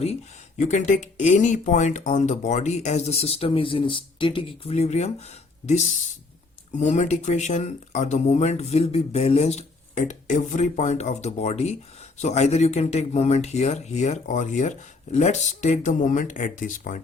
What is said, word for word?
You can take any point on the body as the system is in static equilibrium. This moment equation or the moment will be balanced at every point of the body. So either you can take moment here, here or here. Let's take the moment at this point.